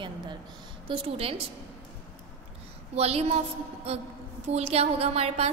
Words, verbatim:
अंदर। तो students volume of pool क्या होगा हमारे पास,